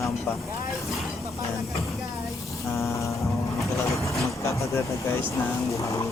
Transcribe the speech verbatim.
Ampa. Ayan. Uh, magkakaroon guys ng buhangin.